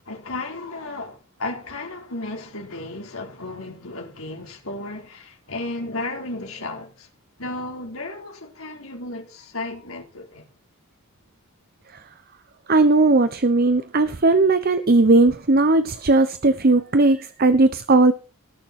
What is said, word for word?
I kind of I kind of miss the days of going to a game store and borrowing the shelves. Though there was a tangible excitement to it. I know what you mean. I felt like an event. Now it's just a few clicks and it's all